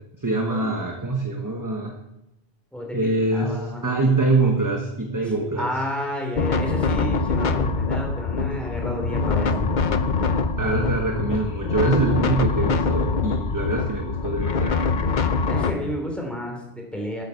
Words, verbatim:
Se llama, ¿cómo se llamaba? ¿O de qué trataba, Es, más o ah, menos? Itaewon Class, Itaewon Class. Ah, ya, ya, ese sí, sí me lo han recomendado, pero no he agarrado día para verlo. La verdad te la recomiendo mucho, es el único que he visto y la verdad es que me gustó demasiado. Es que a mí me gusta más de pelea.